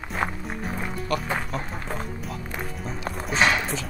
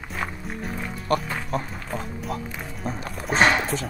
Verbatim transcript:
あ、あ、あ、あ、なんだ、どうした、どうした。